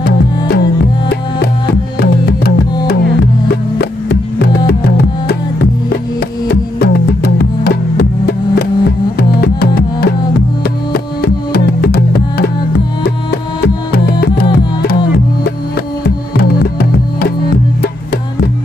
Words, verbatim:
(no speech)